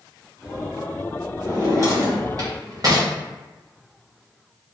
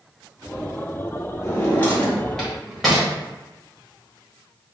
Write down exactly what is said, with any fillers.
(no speech)